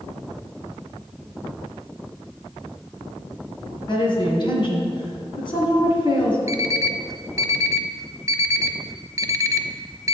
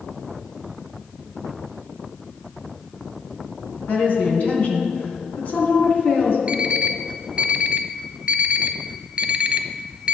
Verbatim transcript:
That is the intention, but somehow it fails.